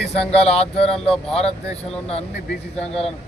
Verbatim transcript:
సంఘాల ఆధ్వర్యంలో భారతదేశంలో ఉన్న అన్ని బీసీ సంఘాలను